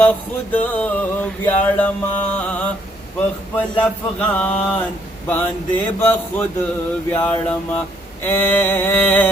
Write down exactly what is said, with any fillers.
خود ویاړما پخپل افغان باندې بخود ویاړما